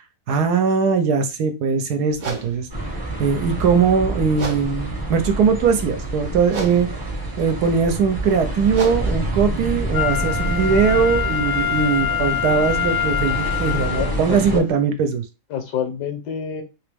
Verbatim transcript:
Ah, ya sé, puede ser esto. Entonces, eh, ¿y cómo, eh, Marchu, cómo tú hacías? ¿Tú- tú, eh, eh, ¿ponías un creativo, un copy, o hacías un video y, y pautabas lo que Facebook te dijera? "No, ponga cincuenta mil pesos"? Casualmente.